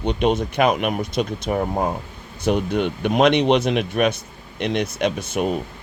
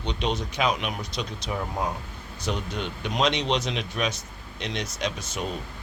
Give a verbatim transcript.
with those account numbers, took it to her mom. So the the money wasn't addressed in this episode.